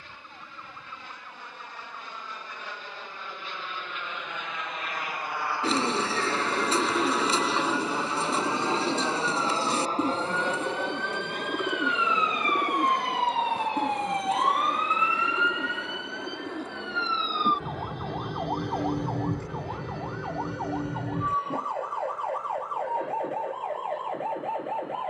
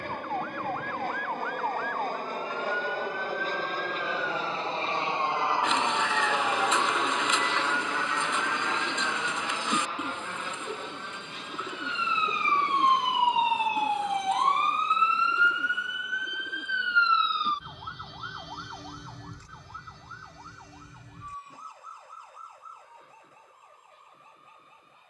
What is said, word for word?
(no speech)